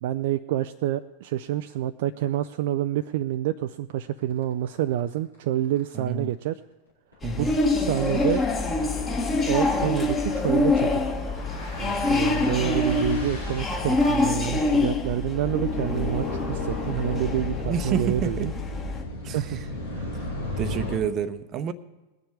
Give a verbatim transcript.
Ben de ilk başta şaşırmıştım. Hatta Kemal Sunal'ın bir filminde, Tosun Paşa filmi olması lazım, çölde bir sahne geçer. Bu sahnede o filmdeki çölde Derbinden dolayı kendimi çok hissettim. Ben de bir tatlı veremedim. Teşekkür ederim. Ama